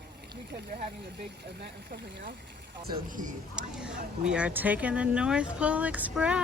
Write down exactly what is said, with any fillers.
Because they're having a big event or something else. So cute. We are taking the North Pole Express.